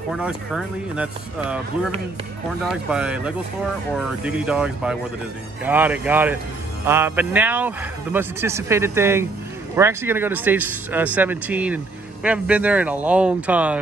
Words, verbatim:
corn dogs currently, and that's uh, Blue Ribbon corn dogs by Lego Store or Diggity Dogs by World of Disney. Got it, got it. Uh, but now, the most anticipated thing, we're actually going to go to stage uh, seventeen, and we haven't been there in a long time.